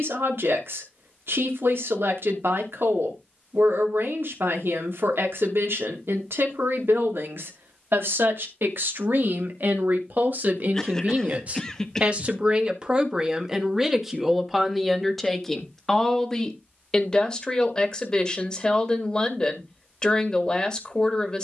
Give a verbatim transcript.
These objects, chiefly selected by Cole, were arranged by him for exhibition in temporary buildings of such extreme and repulsive inconvenience as to bring opprobrium and ridicule upon the undertaking. All the industrial exhibitions held in London during the last quarter of a